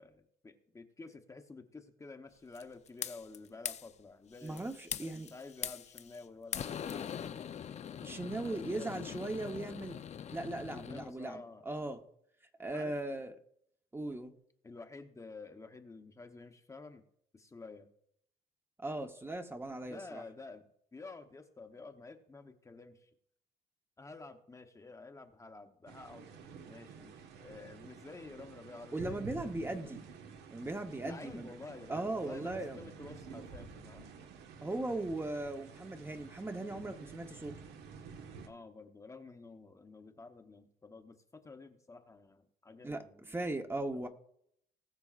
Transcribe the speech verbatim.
بيتكسف، تحسه بيتكسف كده يمشي اللعيبه الكبيره واللي بقى لها فتره. ما اعرفش يعني مش عايز يقعد الشناوي ولا الشناوي يزعل شويه ويعمل لا لا لعب لعب لعب اه اه قولوا. الوحيد الوحيد اللي مش عايزه يمشي فعلا السوليه. اه السوليه صعبان عليا الصراحه. ده ده بيقعد يا اسطى، بيقعد ما ما بيتكلمش. هلعب ماشي، العب هلعب هقعد ماشي، مش زي رامي ربيعه. ولما بيلعب بيأدي، لما بيلعب بيأدي اه والله. هو ومحمد هاني، محمد هاني عمرك ما سمعت صوته. اه برضه رغم انه انه بيتعرض لانتقادات، بس الفتره دي بصراحه عجبني. لا فايق اه